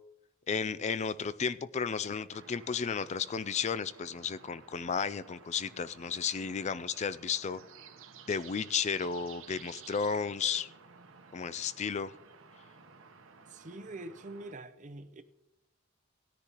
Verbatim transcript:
en, en otro tiempo, pero no solo en otro tiempo, sino en otras condiciones, pues no sé, con, con magia, con cositas. No sé si, digamos, te has visto The Witcher o Game of Thrones, como ese estilo. Sí, de hecho, mira, eh,